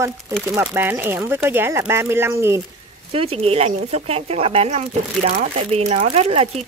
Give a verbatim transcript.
Thì chị Mập bán ẻm với có giá là ba mươi lăm nghìn. Chứ chị nghĩ là những shop khác chắc là bán năm mươi gì đó. Tại vì nó rất là chi